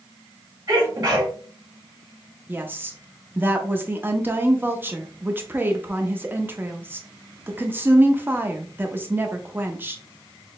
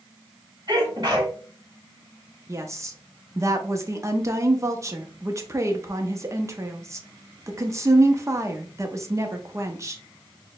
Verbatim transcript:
Yes, that was the undying vulture which preyed upon his entrails, the consuming fire that was never quenched.